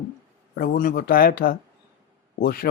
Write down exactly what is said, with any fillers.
प्रभु ने बताया था वो